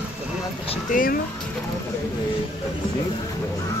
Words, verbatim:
תכשיטים.